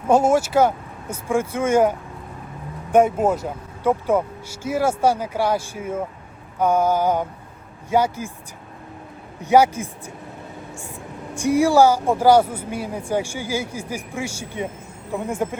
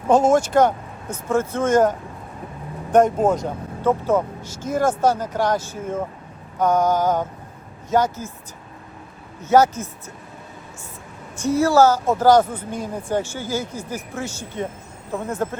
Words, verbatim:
молочка спрацює, дай Боже. Тобто шкіра стане кращою, а, якість, якість тіла одразу зміниться. Якщо є якісь десь прищики, то вони запрямують.